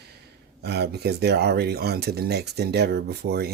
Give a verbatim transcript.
uh, because they're already on to the next endeavor before